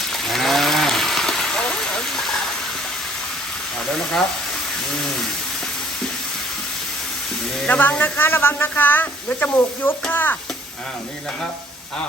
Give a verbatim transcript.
อ่าเอาแล้วนะครับอืมระวังนะคะระวังนะคะเดี๋ยวจมูกยุบค่ะอ้าวนี่แหละครับอ้าว